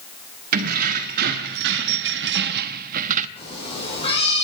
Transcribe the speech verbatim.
(no speech)